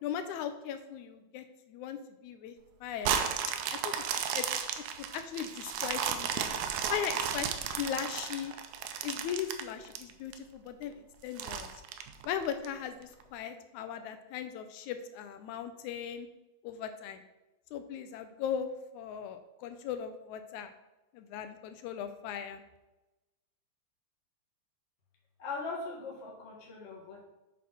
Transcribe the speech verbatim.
no matter how careful you get, you want to be with fire. I think it, it, it could actually destroy things. Fire is quite flashy. It's really flashy. It's beautiful, but then it's dangerous. While water has this quiet power that kinds of shapes a mountain over time. So please, I'd go for control of water than control of fire. I would also go for control of what.